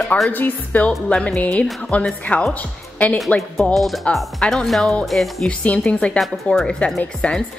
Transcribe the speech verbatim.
R G spilt lemonade on this couch and it like balled up. I don't know if you've seen things like that before, if that makes sense,